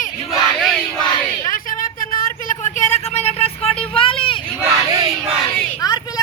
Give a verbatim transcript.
రాష్ట్ర వ్యాప్తంగా ఆర్పీలకు ఒకే రకమైన డ్రెస్ కోడ్ ఇవ్వాలి.